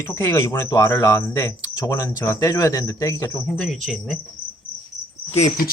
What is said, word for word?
투케이가 이번에 또 R을 나왔는데 저거는 제가 떼줘야 되는데 떼기가 좀 힘든 위치에 있네. 이게 붙이